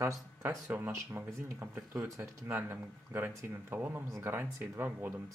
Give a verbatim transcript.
Casio в нашем магазине комплектуется оригинальным гарантийным талоном с гарантией два года.